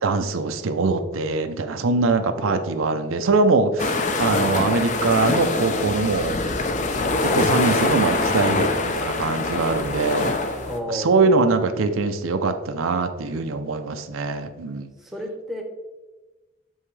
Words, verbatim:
ダンスをして踊って、みたいな、そんななんかパーティーがあるんで、それはもう、あの、アメリカの高校のもう、高さんねん生のまあ時代ぐらいみたいな感じがあるんで、そういうのはなんか経験してよかったなっていうふうに思いますね。うん、それって